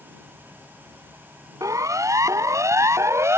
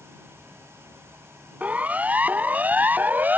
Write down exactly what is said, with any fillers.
(no speech)